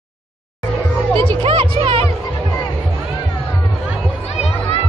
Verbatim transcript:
Did you catch one?